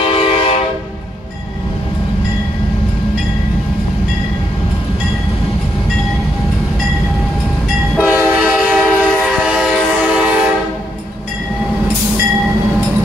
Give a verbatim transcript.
(no speech)